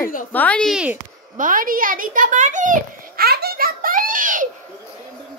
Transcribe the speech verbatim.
Money! Money! I need the money! I need the money!